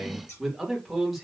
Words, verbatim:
with other poems